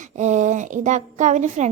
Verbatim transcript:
ഇതൊക്കെ അവന് ഫ്രണ്ട്